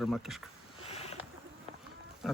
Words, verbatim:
макішка.